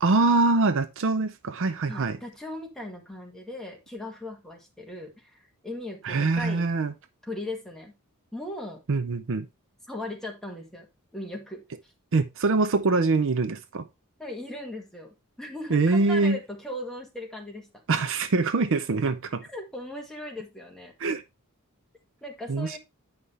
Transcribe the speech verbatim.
ああ、ダチョウですか。はいはいはい。はい、ダチョウみたいな感じで毛がふわふわしてるエミューっへてでかいえ。鳥ですね。もううんうんうん。触れちゃったんですよ。運よく。え、え、それもそこら中にいるんですか？でもいるんですよ。えカンガルーえ。と共存してる感じでした。あ、すごいですね。なんか、面白いですよね。なんかそういう面白い。